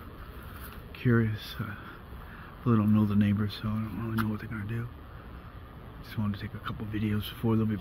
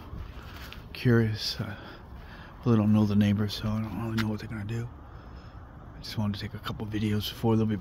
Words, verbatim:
Curious. I really don't know the neighbors, so I don't really know what they're gonna do. Just wanted to take a couple videos before they'll be